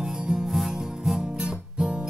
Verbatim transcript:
(no speech)